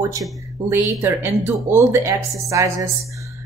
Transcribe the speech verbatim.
watch it later and do all the exercises